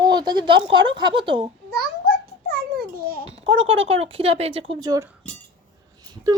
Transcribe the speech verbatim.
ও তাকে দম করো, খাবো তো। দম করতে আলু দিয়ে করো করো করো, খিদা পেয়েছে খুব জোর।